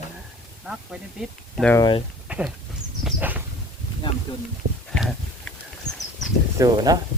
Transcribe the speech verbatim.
นักไปในปิดเลยย่ำจนสู่เนาะ